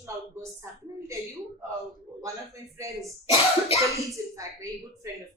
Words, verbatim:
outbursts happen. I'll tell you, uh, one of my friends, colleagues in fact, very good friend of